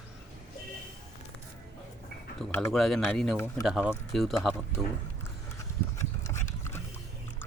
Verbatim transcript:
তো ভালো করে আগে নাড়িয়ে নেবো, এটা হাফ হাফ যেহেতু হাফ হাফ দেবো।